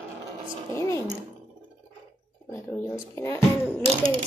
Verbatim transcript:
spinning. Like a real spinner, and look at it